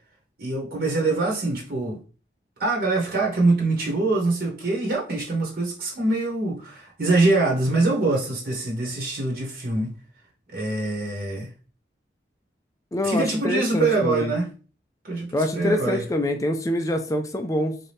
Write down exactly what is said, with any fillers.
E eu comecei a levar assim, tipo, ah, a galera fica ah, que é muito mentiroso, não sei o quê, e realmente tem umas coisas que são meio exageradas, mas eu gosto desse, desse estilo de filme. É... Não, eu Fica acho tipo de interessante super-herói, também. né? Fica tipo Eu de acho super-herói. interessante também. Tem uns filmes de ação que são bons.